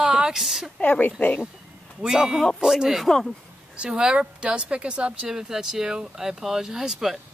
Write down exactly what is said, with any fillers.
Box. Everything. We so hopefully stink. we won't. So whoever does pick us up, Jim, if that's you, I apologize, but